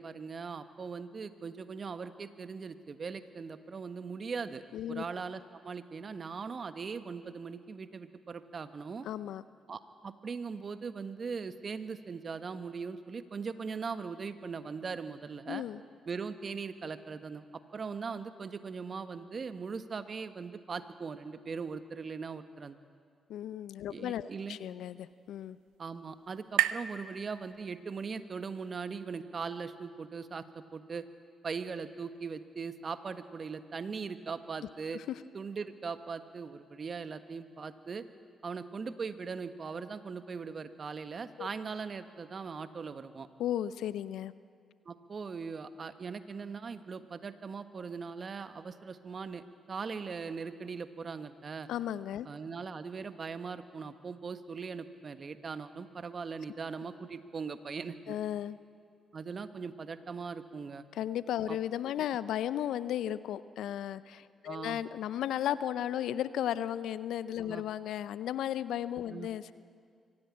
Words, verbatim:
பாருங்க. அப்போ வந்து கொஞ்சம் கொஞ்சம் அவருக்கே தெரிஞ்சிருச்சு. வேலைக்கு சேர்ந்தப்புறம் வந்து முடியாது. ஒரு ம். ஆளால சமாளிக்க. ஏன்னா நானும் அதே ஒன்பது மணிக்கு வீட்ட விட்டு புறப்பட்டாகணும். ஆமா. அ அப்படிங்கும்போது வந்து சேர்ந்து செஞ்சா தான் முடியும்னு சொல்லி கொஞ்சம் கொஞ்சம் தான் அவர் உதவி பண்ண வந்தாரு முதல்ல. ம். வெறும் தேநீர் கலக்கிறது அந்த அப்புறம் தான் வந்து கொஞ்சம் கொஞ்சமா வந்து முழுசாவே வந்து பார்த்துக்குவோம் ரெண்டு பேரும். ஒருத்தர் இல்லைன்னா ஒருத்தர் அந்த ம். ரொம்ப இ நல்ல இல்ல விஷயங்க அது. ம். ஆமா. அதுக்கப்புறம் ஒரு வழியா வந்து எட்டு மணிய தொடும் முன்னாடி இவனுக்கு கால்ல ஷூ போட்டு, சாக்ஸ போட்டு, பைகள தூக்கி வச்சு, சாப்பாட்டு கூடையில தண்ணி இருக்கா பார்த்து, துண்டு இருக்கா பார்த்து, ஒரு வழியா எல்லாத்தையும் பார்த்து, அவன கொண்டு போய் விடணும். இப்போ அவர் தான் கொண்டு போய் விடுவாரு காலையில. சாயங்கால நேரத்தில தான் அவன் ஆட்டோல வருவான். ஓ! சரிங்க. அப்போ அ எனக்கு என்னன்னா, இவ்ளோ பதட்டமா போறதுனால, அவசர அவசரமா நெ சாலையில நெருக்கடியில போறாங்கல்ல. ஆமாங்க. அதனால அது வேற பயமா இருக்கும். நான் போம்போது சொல்லி அனுப்புவேன். லேட் ஆனாலும் பரவால்ல, நிதானமா கூட்டிட்டு போங்க பையன. ஆ. அதெல்லாம் கொஞ்சம் பதட்டமா இருக்குங்க. கண்டிப்பா. ஒரு அப் விதமான பயமும் வந்து இருக்கும். அ ஆ, ஏன்னா நம்ம நல்லா போனாலும் எதிர்க்க வர்றவங்க என்ன இதுல ஆ, வருவாங்க? அந்த மாதிரி பயமும் வந்து ம்.